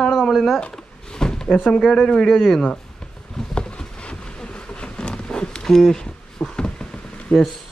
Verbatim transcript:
ആണ് നമ്മളിന്ന് S M കെയുടെ ഒരു വീഡിയോ ചെയ്യുന്നത്. യെസ്